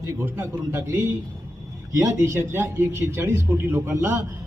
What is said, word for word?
घोषणा करून टाकली की या देशातल्या एकशे चाळीस कोटी लोकांना